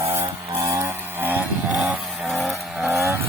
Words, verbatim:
(no speech)